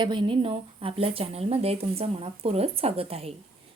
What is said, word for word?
बहिणींनो, आपल्या चॅनलमध्ये तुमचं मनपूर्वक स्वागत आहे।